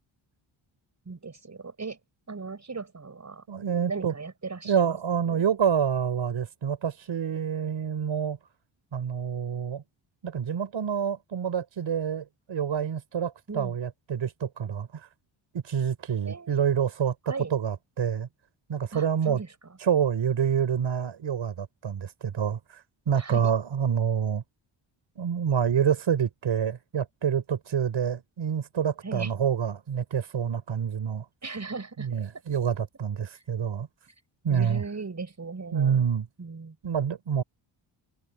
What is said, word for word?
いいですよ。え、あの、ヒロさんはえっと、何かやってらっいや、しゃいます？あの、ヨガはですね、私も、あの、なんか地元の友達でヨガインストラクターをうん。やってる人から一時期いえー、ろいろ教わったはい。ことがあって、なんかそれあ、はもうそうですか。超ゆるゆるなヨガだったんですけど、なんか、はい。あの、まあ、ゆるすぎてやってる途中でインストラクターのえ方が寝てそうな感じの、ね、ヨガだったんですけど、ゆねるいですね。うん。うん。まあ、でも、